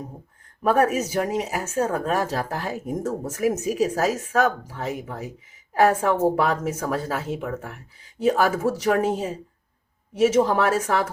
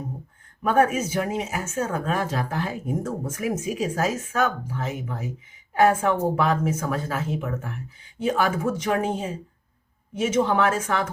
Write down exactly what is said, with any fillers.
हूँ। मगर इस जर्नी में ऐसे रगड़ा जाता है, हिंदू, मुस्लिम, सिख, ईसाई सब भाई-भाई, ऐसा वो बाद में समझना ही पड़ता है। ये अद्भुत जर्नी है, ये जो हमारे साथ